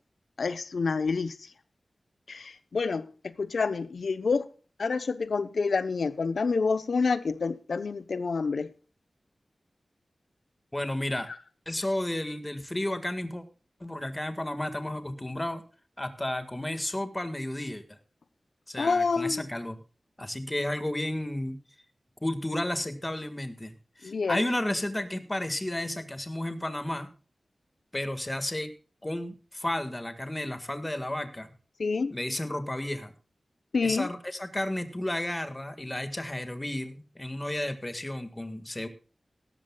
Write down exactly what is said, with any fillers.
es una delicia. Bueno, escúchame, y vos, ahora yo te conté la mía, contame vos una que también tengo hambre. Bueno, mira, eso del, del frío acá no importa, porque acá en Panamá estamos acostumbrados hasta comer sopa al mediodía, o sea, con esa Ah, calor. Así que es algo bien cultural aceptablemente. Hay bien. una receta que es parecida a esa que hacemos en Panamá, pero se hace con falda, la carne de la falda de la vaca. Sí, Le dicen ropa vieja. sí, Esa, esa carne tú la agarras y la echas a hervir en una olla de presión con cebolla